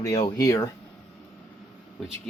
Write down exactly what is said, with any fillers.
video here, which